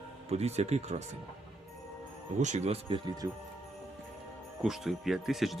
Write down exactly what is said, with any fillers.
Подивіться, який красень. Гошик двадцять п'ять літрів. Коштує п'ять тисяч